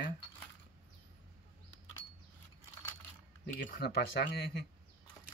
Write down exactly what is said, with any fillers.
Ini gimana pasangnya ini?